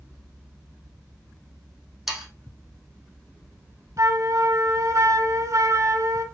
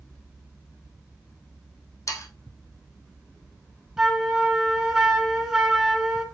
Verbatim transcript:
(no speech)